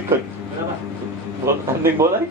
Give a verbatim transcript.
Ikut. Kenapa? Tanding bola.